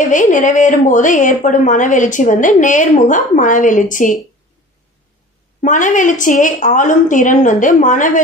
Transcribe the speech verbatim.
தேவை நிறைவேறும் போது ஏற்படும் மனவெழுச்சி வந்து நேர்முக மனவெழுச்சி. மனவெழுச்சியை ஆளும் திறன் வந்து மனவெ